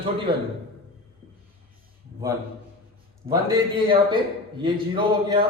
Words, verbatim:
छोटी value one one दे दिए यहाँ पे, ये जीरो हो गया